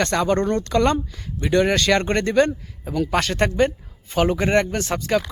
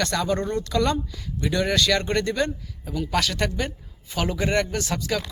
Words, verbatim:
কাছে আবার অনুরোধ করলাম ভিডিওটা শেয়ার করে দিবেন এবং পাশে থাকবেন, ফলো করে রাখবেন, সাবস্ক্রাইব